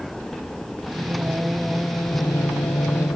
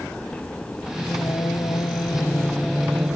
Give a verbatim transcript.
(no speech)